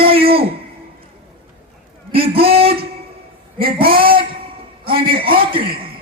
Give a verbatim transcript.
you the good, the bad, and the ugly.